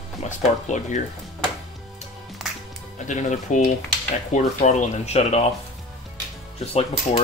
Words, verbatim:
my spark plug here. I did another pull at quarter throttle and then shut it off, just like before.